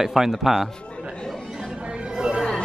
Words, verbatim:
Find the path.